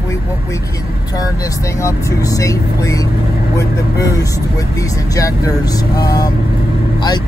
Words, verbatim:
We, what we can turn this thing up to safely with the boost with these injectors. Um, I